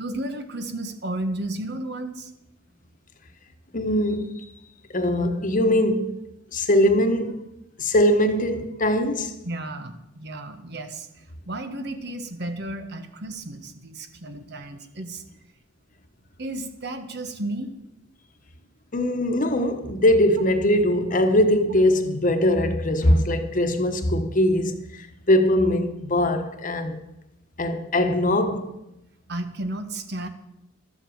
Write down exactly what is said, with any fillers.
Those little Christmas oranges, you know the ones? Mm, uh, you mean Salmon, Salmentines? Yeah, yeah, yes. Why do they taste better at Christmas, these clementines? Is is that just me? Mm, no, they definitely do. Everything tastes better at Christmas, like Christmas cookies, peppermint bark, and and eggnog. I cannot stand